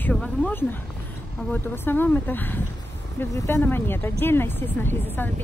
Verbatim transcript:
еще возможно. Вот, в основном это бюджетная монета. Отдельно, естественно, из-за